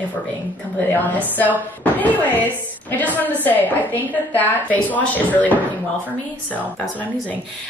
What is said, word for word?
if we're being completely honest. So anyways, I just wanted to say, I think that that face wash is really working well for me, so that's what I'm using.